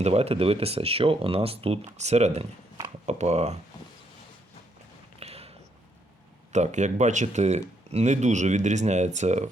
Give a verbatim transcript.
Давайте дивитися, що у нас тут всередині. Опа. Так, як бачите, не дуже відрізняється